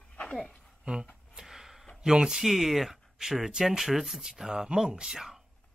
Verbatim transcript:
对。嗯，勇气是坚持自己的梦想。